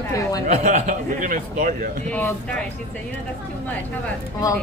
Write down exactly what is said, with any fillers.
Okay, one day. We didn't even start yet. You didn't even start. She said, you know, that's too much. How about well,